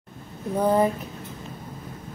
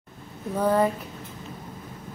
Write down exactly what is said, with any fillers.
Look.